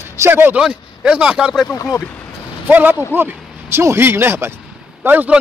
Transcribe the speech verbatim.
Chegou o drone, eles marcaram pra ir pra um clube. Foram lá pro clube, tinha um rio, né, rapaz? Daí os drones